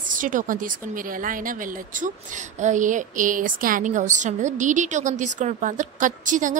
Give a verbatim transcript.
ST token తీసుకొని మీరు ఎలా అయినా వెళ్ళొచ్చు, ఏ ఏ స్కానింగ్ అవసరం లేదు. డీడీ టోకెన్ తీసుకున్న మాత్రం ఖచ్చితంగా